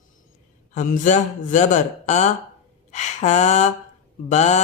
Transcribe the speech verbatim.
همزة زبر أ ح با